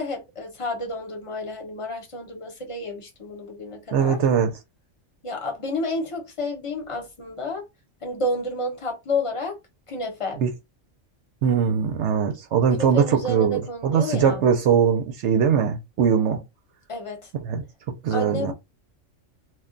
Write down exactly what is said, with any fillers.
Hep e, sade dondurmayla hani Maraş dondurmasıyla yemiştim bunu bugüne kadar. Evet, evet. Ya benim en çok sevdiğim aslında hani dondurmalı tatlı olarak künefe. Bir, hmm, evet. O da, o da Künefenin çok güzel üzerine de olur. O da konuluyor sıcak ya. ve soğuğun şeyi değil mi? Uyumu. Evet. Evet. Çok güzel Annem oluyor.